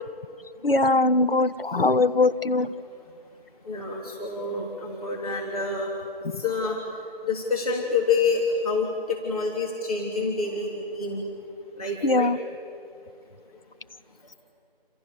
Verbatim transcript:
Yeah, I'm good. How about you? Yeah, so I'm good. And uh, it's a discussion today how technology is changing daily routine life, right? Yeah.